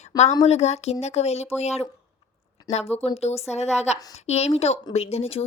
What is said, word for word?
మామూలుగా కిందకు వెళ్ళిపోయాడు నవ్వుకుంటూ సరదాగా. ఏమిటో బిడ్డను చూ